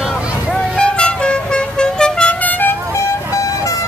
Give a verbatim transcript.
(no speech)